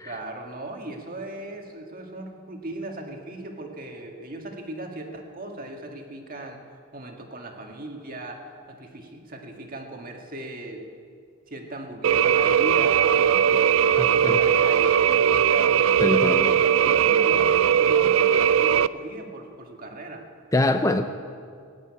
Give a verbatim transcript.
Claro, ¿no? Y eso es, eso es una rutina, sacrificio, porque ellos sacrifican ciertas cosas, ellos sacrifican momentos con la familia, sacrific- sacrifican comerse cierta hamburguesa por, por su carrera. Claro, bueno,